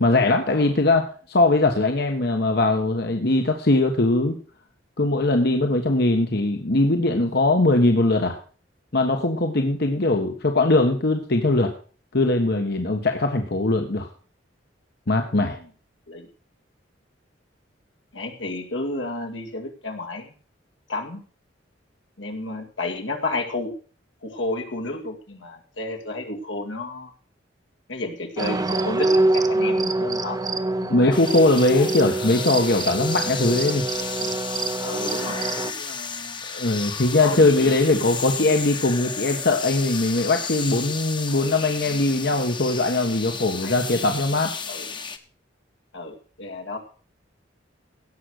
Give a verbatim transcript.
mà rẻ lắm. Tại vì thực ra so với giả sử anh em mà, mà vào đi taxi các thứ, cứ mỗi lần đi mất mấy trăm nghìn, thì đi buýt điện có mười nghìn một lượt à, mà nó không không tính tính kiểu theo quãng đường, cứ tính theo lượt, cứ lên mười nghìn ông chạy khắp thành phố lượt được, mát mẻ. Đấy thì cứ uh, đi xe buýt ra ngoài cắm em, uh, tại vì nó có hai khu, khu khô với khu nước luôn, nhưng mà xe tôi thấy khu khô nó nó dành trò chơi khu nước các anh em. Mấy khu khô là mấy kiểu mấy trò kiểu cả rất mạnh các thứ đấy. Ừ, thì ra chơi mấy cái đấy phải có có chị em đi cùng, chị em sợ anh thì mình mới bắt chứ bốn bốn năm anh em đi với nhau thì thôi dọa nhau vì cho khổ, ra kia tắm cho mát. Ừ, đây là đó.